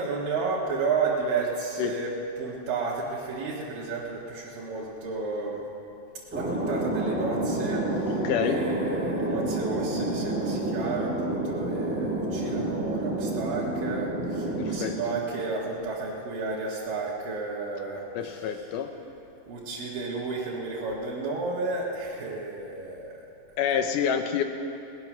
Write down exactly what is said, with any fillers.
Non ne ho però diverse puntate preferite, per esempio mi è piaciuta molto la puntata delle nozze, ok, le nozze rosse mi sembra si chiama, appunto dove uccidono Robb Stark, rispetto anche la puntata in cui Arya Stark perfetto uccide lui che non mi ricordo il nome. Eh sì, anch'io